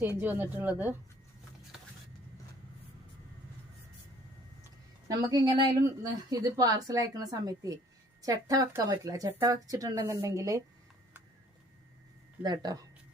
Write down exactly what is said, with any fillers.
Change വന്നിട്ടുള്ളത്. നമുക്ക് എങ്ങനെയായാലും ഇത് പാർസൽ അയക്കുന്ന സമയത്ത് ചട്ട വെക്കാൻ പറ്റില്ല. ചട്ട വെച്ചിട്ടുണ്ടെന്നുണ്ടെങ്കിൽ ഇതാട്ടോ